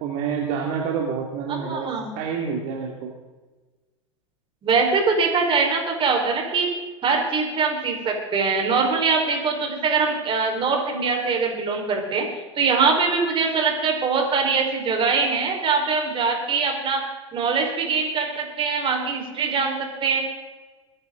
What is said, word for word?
तुम्हें जानने का तो बहुत मतलब मेरा हाँ, टाइम मिल जाए मेरे को। वैसे तो देखा जाए ना तो क्या होता है ना कि हर चीज से हम सीख सकते हैं। नॉर्मली आप देखो तो जैसे अगर हम नॉर्थ इंडिया से अगर बिलोंग करते हैं तो यहाँ पे भी मुझे ऐसा लगता है बहुत सारी ऐसी जगहें हैं जहाँ पे हम जाके अपना नॉलेज भी गेन कर सकते हैं, वहाँ की हिस्ट्री जान सकते हैं।